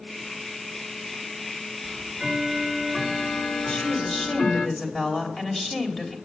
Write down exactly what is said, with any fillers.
She is ashamed of Isabella and ashamed of him.